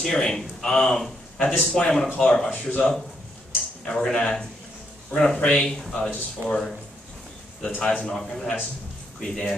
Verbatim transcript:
Cheering. Um, at this point, I'm going to call our ushers up, and we're gonna we're gonna pray uh, just for the tithes and offering. I'm going to ask Dan.